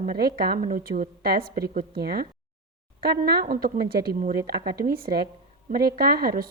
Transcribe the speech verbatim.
mereka menuju tes berikutnya, karena untuk menjadi murid Akademi Shrek, mereka harus